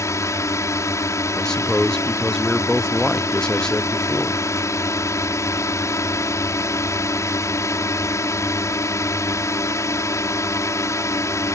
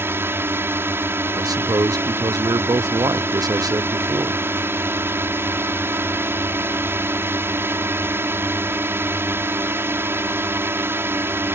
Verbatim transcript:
I suppose because we're both alike, as I said before.